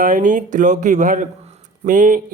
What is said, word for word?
त्रिलोकी भर में